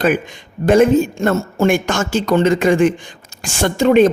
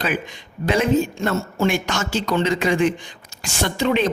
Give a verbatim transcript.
பலவீனம் உன்னை தாக்கி கொண்டிருக்கிறது. சத்துருடைய